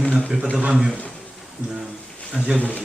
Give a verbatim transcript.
При подавании одежды